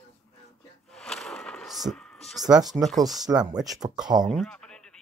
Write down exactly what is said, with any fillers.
So, so that's Knuckles Sandwich for Kong.